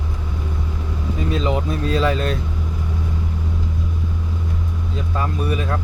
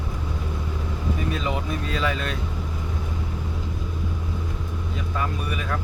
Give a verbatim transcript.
ไม่มีโหลดไม่มีอะไรเลยเหยียบตามมือเลยครับ